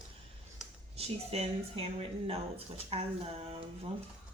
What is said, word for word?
She sends handwritten notes, which I love.